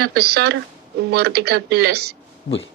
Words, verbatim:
besar umur tiga belas. Wih.